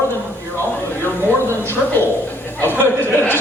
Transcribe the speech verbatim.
You're, all, you're more than triple.